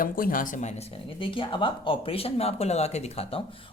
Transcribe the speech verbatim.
Term को यहाँ से माइनस करेंगे। देखिए अब आप ऑपरेशन में आपको लगा के दिखाता हूँ।